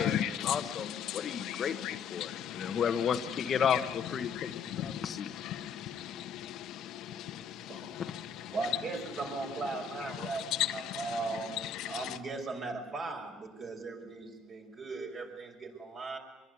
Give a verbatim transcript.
Also, what are you grateful for? You know, whoever wants to kick it off, feel free to take a seat. Well, I guess I'm on cloud nine right now. Um, I guess I'm at a five because everything's been good. Everything's getting aligned.